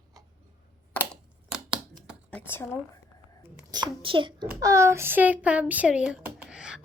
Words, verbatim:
Açalım. Kim ki? Aa şey pembiş arıyor.